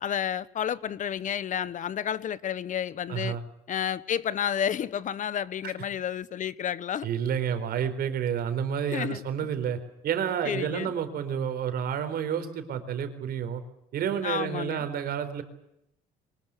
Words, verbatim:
அத ஃபாலோ பண்றவைங்க, இல்ல அந்த அந்த காலத்துல இருக்கிறவைங்க வந்து ஆஹா. அ பே பண்ணாத, இப்ப பண்ணாத அப்படிங்கிற மாரி ஏதாவது சொல்லியிருக்கிறாங்களா? இல்லங்க. வாய்ப்பே கிடையாது. அந்த மாரி யாரும் சொன்னதில்ல. ஏன்னா, சரிங்க. இதெல்லாம் நம்ம கொஞ்சம் ஒரு ஆழமா யோசிச்சு பார்த்தாலே புரியும். இரவு நேரங்கள்ல ஆமாங்க. அந்த காலத்துல